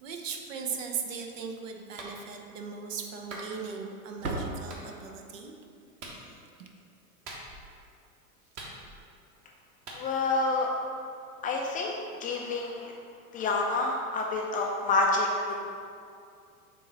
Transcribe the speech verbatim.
Which princess do you think would benefit the most from gaining a magical ability? Well, I think giving Tiana a bit of magic would